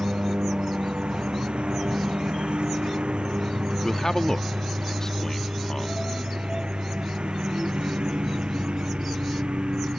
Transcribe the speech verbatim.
We'll have a look, explained Tom.